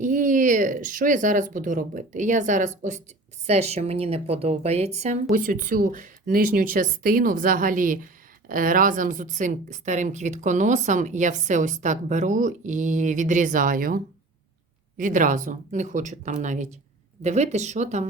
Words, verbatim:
І що я зараз буду робити? Я зараз ось все, що мені не подобається, ось оцю нижню частину взагалі разом з цим старим квітконосом я все ось так беру і відрізаю. Відразу. Не хочу там навіть дивитись, що там.